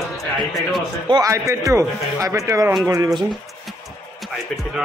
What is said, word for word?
আইপ্যাডও আছে ও আইপ্যাডটো আইপ্যাডটো এবাৰ অন কৰি দিবচোন আইপ্যাড